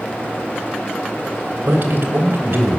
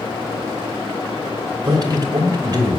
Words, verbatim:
What did you want to do?